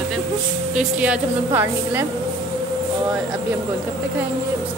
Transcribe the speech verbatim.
तो इसलिए आज हम लोग बाहर निकले और अभी हम गोलगप्पे खाएंगे।